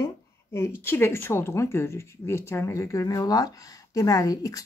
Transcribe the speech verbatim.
iki və üç olduğunu görürük. Vektörünə görə görmək olar. Deməli, x